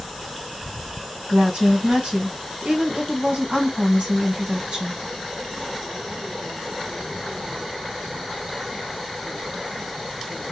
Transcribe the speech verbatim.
Glad to have met you, even if it was an unpromising introduction.